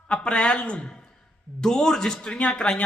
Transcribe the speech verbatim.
ਅਪ੍ਰੈਲ ਨੂੰ ਦੋ ਰਜਿਸਟਰੀਆਂ ਕਰਾਈਆਂ